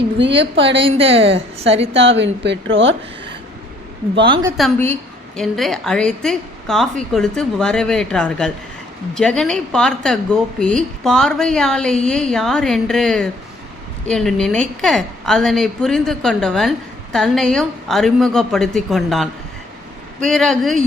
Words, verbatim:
வியப்படைந்த சரிதாவின் பெற்றோர் வாங்க தம்பி என்று அழைத்து காஃபி கொடுத்து வரவேற்றார்கள். ஜெகனை பார்த்த கோபி பார்வையாலேயே யார் என்று என்று நினைக்க அதனை புரிந்து கொண்டவன் தன்னையும் அறிமுகப்படுத்தி கொண்டான். பிறகு